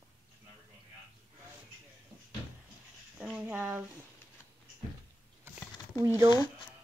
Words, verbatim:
Then we have Weedle.